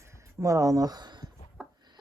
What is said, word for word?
в маранах.